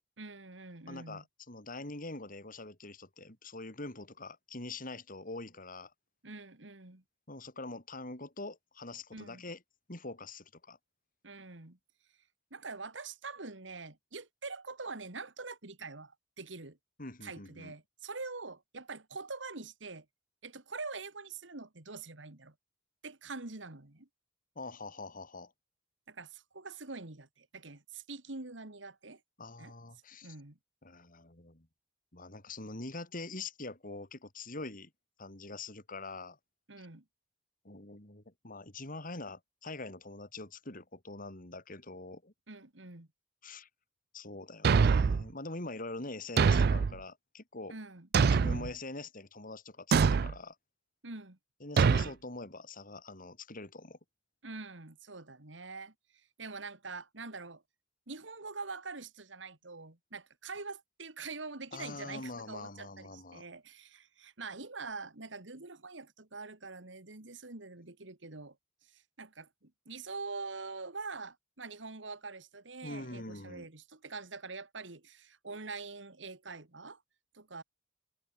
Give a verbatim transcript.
うんうんま、なんか、うん。その第二言語で英語喋ってる人って、そういう文法とか気にしない人多いから、うんうん。もうそっからもう単語と話すことだうん。けにフォーカスするとか。うん。なんか私多分ね、言ってることはね、なんとなく理解はできるふんふんタイふんふん。プで、それをやっぱり言葉にして、えっと、これを英語にするのってどうすればいいんだろうって感じなのね。ああ、はははは。だからそこがすごい苦手。だけど、スピーキングが苦手んああ、うん。うーん。まあ、なんかその苦手意識がこう結構強い感じがするから、うん。うーん、まあ一番早いのは海外の友達を作ることなんだけど、うんうん。そうだよね。まあでも今いろいろね、エスエヌエス とかあるから、結構うん。自分も エスエヌエス で友達とか作ったから、うん。全然探そうと思えば、さがあの、作れると思う。うん。そうだね。でもなんか、なんだろう。日本語がわかる人じゃないと、なんか会話っていう会話もできないんじゃなああ、いかとかまあまあまあ思っちゃったりまあまあ。して。まあ今、なんか Google 翻訳とかあるからね、全然そういうのでもできるけど、なんか理想は、まあ日本語わかる人でう英語喋ーん。れる人って感じだから、やっぱりオンライン英会話とか